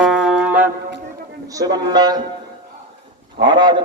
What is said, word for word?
శివం ఆరాధ